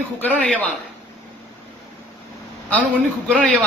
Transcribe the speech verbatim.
ku garanayaba anigu ninku garanayaba